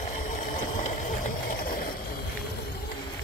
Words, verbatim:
(no speech)